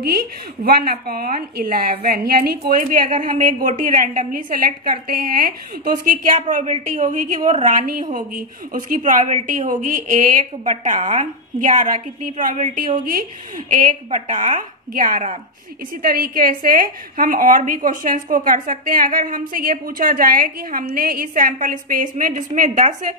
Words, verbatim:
One upon eleven. यानी कोई भी अगर हम एक गोटी रैंडमली सेलेक्ट करते हैं तो उसकी क्या प्रोबेबिलिटी होगी कि वो रानी होगी। उसकी प्रोबेबिलिटी होगी एक बटा ग्यारह। कितनी प्रोबेबिलिटी होगी? एक बटा ग्यारह। इसी तरीके से हम और भी क्वेश्चंस को कर सकते हैं। अगर हमसे ये पूछा जाए कि हमने इस सैंपल स्पेस में जिसमें दस